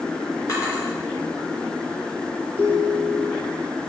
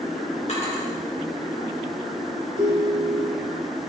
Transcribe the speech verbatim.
(no speech)